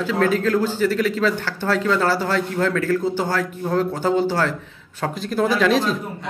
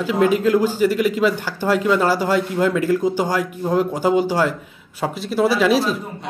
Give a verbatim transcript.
আজকে মেডিকেল অফিসে যেতে গেলে কীভাবে থাকতে হয়, কীভাবে দাঁড়াতে হয়, কীভাবে মেডিকেল করতে হয়, কীভাবে কথা বলতে হয়, সব কিছু কি তোমাদের জানিয়েছি?